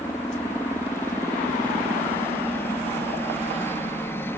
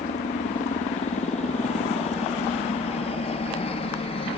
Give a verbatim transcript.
(no speech)